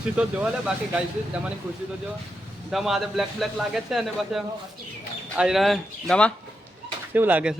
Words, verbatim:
ખુશી તો જોવા લે બાકી ગાઈસ તમારી ખુશી તો જો દમા આ બ્લેક બ્લેક લાગે છે અને પછી આ રહ્યા દમા કેવું લાગે છે